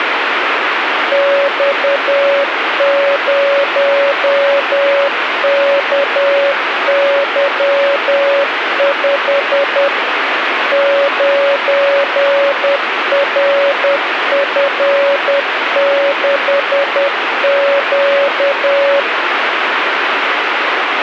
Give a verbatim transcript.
(no speech)